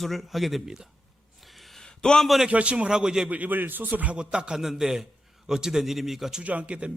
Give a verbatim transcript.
수술을 하게 됩니다. 또 한 번의 결심을 하고 이제 입을 수술을 하고 딱 갔는데 어찌된 일입니까? 주저앉게 됩니다.